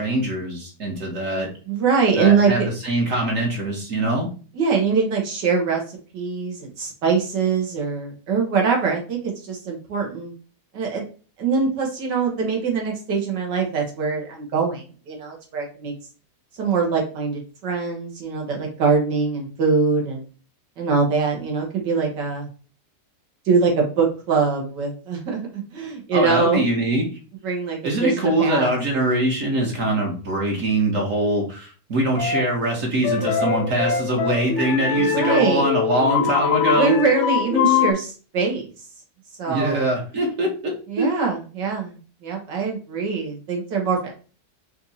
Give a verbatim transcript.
strangers into that Right, and, that like, have the same common interests, you know? yeah, and you can, like, share recipes and spices or or whatever. I think it's just important, and and and then plus, you know, the maybe the next stage in my life, that's where I'm going, you know, it's where I can make s some more like-minded friends, you know, that like gardening and food and and all that, you know, it could be like a do like a book club with, you Oh, that would be know, unique. bring, like, Isn't it years of the cool that our past. generation is kind of breaking the whole "we don't share recipes until someone passes away" thing that used to go Right. on a long time We ago? rarely even share space, so Yeah. yeah, yeah, yep, I agree. Things are more